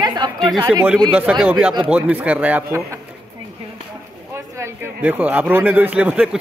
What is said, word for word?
TV से बॉलीवुड दर्शक है, वो भी आपको बहुत मिस कर रहा है आपको। देखो आप रोने दो, इसलिए मतलब कुछ